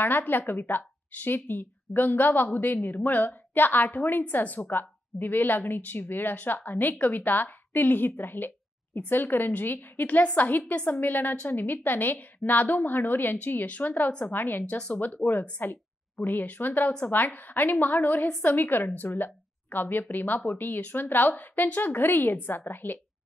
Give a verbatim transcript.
रानातल्या कविता, शेती, गंगा वाहू दे निर्मळ, त्या आठवणींचा झोका, दिवे लागणीची वेळ, अशा अनेक कविता ते लिहित राहिले. इचलकरंजी इथल्या साहित्य संमेलनाच्या निमित्ताने नादू महानोर यांची यशवंतराव चव्हाण यांच्यासोबत ओळख झाली. पुढे यशवंतराव चव्हाण आणि महानोर हे समीकरण जुळलं. काव्य प्रेमापोटी यशवंतराव त्यांच्या घरी येत जात राहिले.